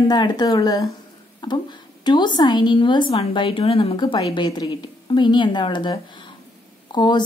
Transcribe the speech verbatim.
എന്താ അടുത്തതുള്ളത്? അപ്പം to sine inverse one by ടുവിന് നമുക്ക് പൈ ബൈ ത്രീ കിട്ടി. അപ്പൊ ഇനി എന്താ ഉള്ളത്? കോസ്